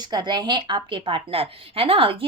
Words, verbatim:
कर रहे हैं आपके पार्टनर, है ना। ये